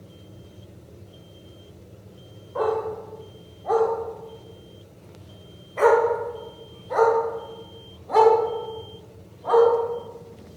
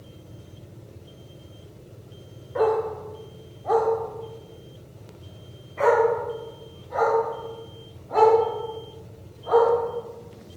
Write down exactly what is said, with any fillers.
(no speech)